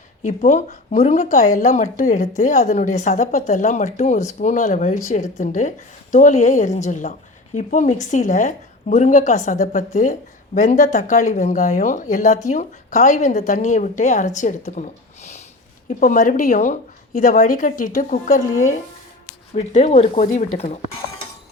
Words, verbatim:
இப்போது முருங்கைக்காயெல்லாம் மட்டும் எடுத்து அதனுடைய சதப்பத்தெல்லாம் மட்டும் ஒரு ஸ்பூனால் வழித்து எடுத்துட்டு தோலியை எரிஞ்சிடலாம். இப்போது மிக்சியில் முருங்கைக்காய் சதப்பத்து, வெந்த தக்காளி, வெங்காயம் எல்லாத்தையும் காய் வெந்த தண்ணியை விட்டே அரைச்சி எடுத்துக்கணும். இப்போ மறுபடியும் இதை வடிகட்டிட்டு குக்கர்லேயே விட்டு ஒரு கொதி விட்டுக்கணும்.